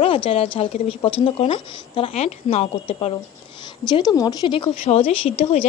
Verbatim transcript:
আর যারা ঝাল খেতে বেশি পছন্দ করে না তারা অ্যাড নাও করতে পারো। যেহেতু মটরশুঁটি খুব সহজেই সিদ্ধ হয়ে যায়